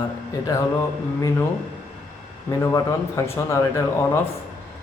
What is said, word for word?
আর এটা হলো menu menu button function, আর এটা অন অফ